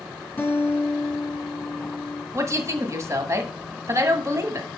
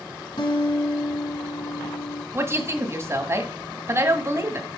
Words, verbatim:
What do you think of yourself, eh? But I don't believe it.